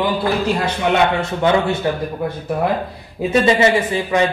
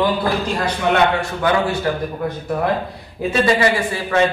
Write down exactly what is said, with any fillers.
অঙ্ক ইতিহাসমালা আঠারোশো বারো খ্রিস্টাব্দে প্রকাশিত হয়। এতে দেখা গেছে প্রায়